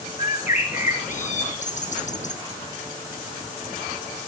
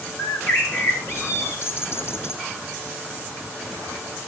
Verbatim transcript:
(no speech)